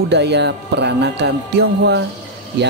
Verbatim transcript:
budaya peranakan Tionghoa